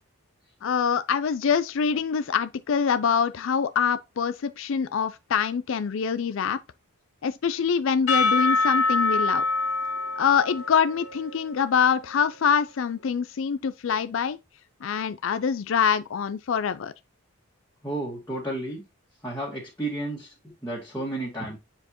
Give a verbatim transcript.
Uh, I was just reading this article about how our perception of time can really wrap, especially when we are doing something we love. Uh, it got me thinking about how fast some things seem to fly by and others drag on forever. Oh, totally. I have experienced that so many times.